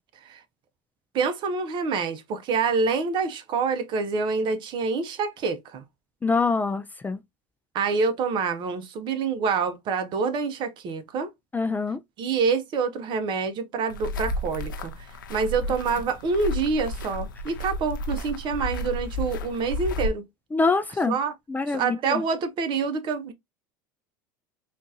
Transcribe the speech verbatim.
Pensa num remédio, porque além das cólicas eu ainda tinha enxaqueca. Nossa. Aí eu tomava um sublingual pra dor da enxaqueca, Aham. e esse outro remédio pra do pra cólica. Mas eu tomava um dia só e acabou, não sentia mais durante o o mês inteiro. Nossa, Só até o maravilha. outro período que eu